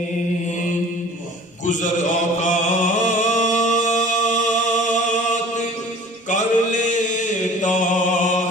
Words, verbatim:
गुजर औकात कर लेता